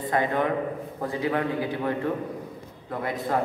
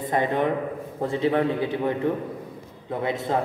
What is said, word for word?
সাইডৰ positive আৰু negative এইটো লগাই দিছো।